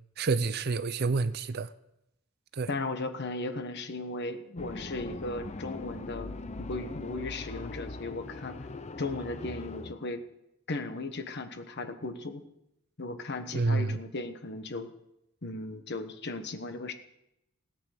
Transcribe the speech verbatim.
设计是有一些问题的。对。当然，我觉得可能也可能是因为我是一个中文的母语母语使用者，所以我看中文的电影，我就会更容易去看出它的不足。如果看其他语种的电影，可能就嗯，就这种情况就会